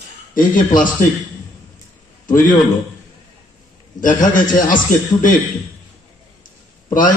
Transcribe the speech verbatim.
এই যে প্লাস্টিক তৈরি হলো, দেখা গেছে আজকে টু ডেট প্রায়